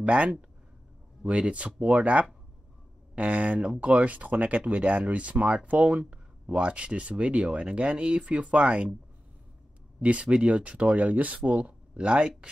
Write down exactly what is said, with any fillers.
band with its support app, and of course to connect it with Android smartphone, watch this video. And again, if you find this video tutorial useful, like,